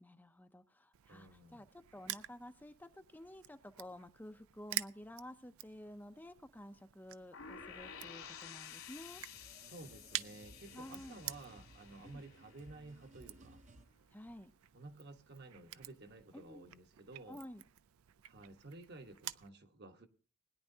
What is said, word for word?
なるほど。うあ、じゃん。あちょっとお腹が空いた時に、ちょっとこう、まあ、空腹を紛らわすっていうので、こう間食をするっていうことなんですね。そうですね。結構朝はい。は、あの、あんまり食べない派というか、はい。お腹が空かないので食べてないこええ、とが多いんですけど、はい。はい、それ以外でこう間食がふ